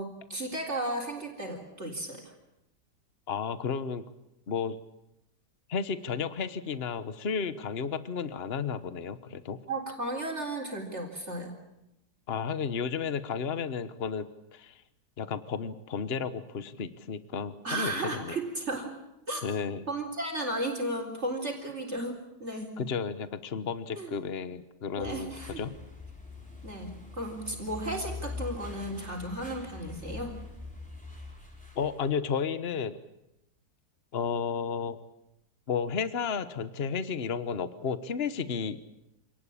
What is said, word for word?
기대가 생길 때가 또 있어요. 아, 그러면 뭐 회식, 저녁 회식이나 뭐술 강요 같은 건 안 하나 보네요, 그래도. 어, 강요는 절대 없어요. 아, 하긴 요즘에는 강요하면은 그거는 약간 범, 범죄라고 볼 수도 있으니까 하면 안 되겠네요. 그쵸. 네. 범죄는 아니지만 범죄급이죠. 네. 그죠. 약간 준범죄급의 그런 네. 거죠. 네. 그럼 뭐 회식 같은 거는 자주 하는 편이세요? 어, 아니요. 저희는, 어, 뭐 회사 전체 회식 이런 건 없고 팀 회식이